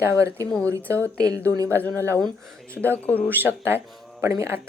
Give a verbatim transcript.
त्यावरती मोहरीचं तेल दोन्ही बाजूनं लावून सुद्धा करू शकताय. पण मी आता